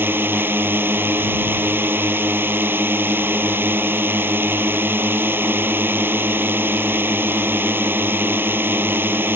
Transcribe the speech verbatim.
(no speech)